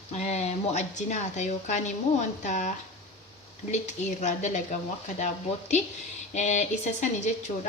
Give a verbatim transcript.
mu'ajjinaata yookaan immoo wanta lixii irraa dalagamu akka daabbootti isa sani jechuudha.